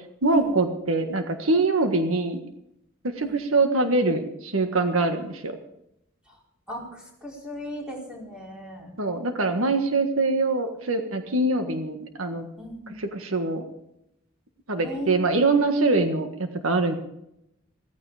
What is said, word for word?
モロッコってなんか金曜日にクスクスを食べる習慣があるんですよ。あ、クスクスいいですね。そう、だから毎週水曜、すあ金曜日にあのうん。クスクスを食べてて、まあいろんな種類のやつがある